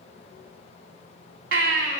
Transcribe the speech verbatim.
(no speech)